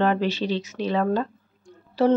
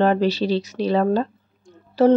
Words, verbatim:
আর বেশি রিস্ক নিলাম না।